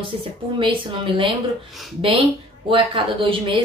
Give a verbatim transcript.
não sei se é por mês, se eu não me lembro bem, ou é a cada dois meses.